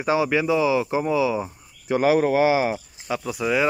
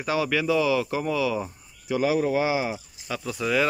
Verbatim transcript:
Estamos viendo cómo Tío Lauro va a proceder